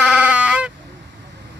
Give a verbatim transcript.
(no speech)